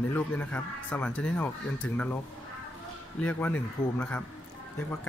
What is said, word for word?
ในรูปนี้นะครับสวรรค์ชั้นที่หกจนถึงนรกเรียกว่าหนึ่งภูมินะครับเรียกว่า